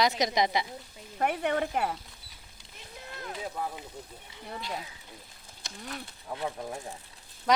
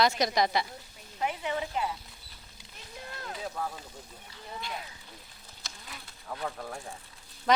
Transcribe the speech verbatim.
భాస్కర్ తాత ప్రైజ్ ఎవరికా ఇదే బాగుంది కొంచెం ఎవరికా అవ్వటల్లాగా